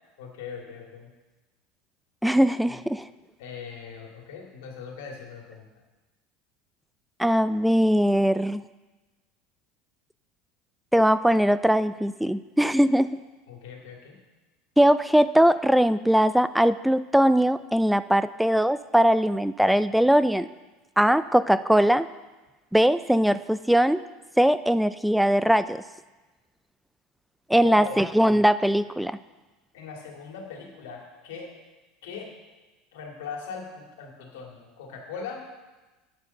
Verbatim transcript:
Ok, ok, ok. Eh, ok, entonces tengo que decir setenta. A ver, te voy a poner otra difícil. Ok, ok, ok. ¿Qué objeto reemplaza al plutonio en la parte dos para alimentar el DeLorean? A. Coca-Cola. B. Señor Fusión. C. Energía de rayos. En la Wow. segunda película. En la segunda película, ¿qué, qué reemplaza al, plu- al plutonio? ¿Coca-Cola?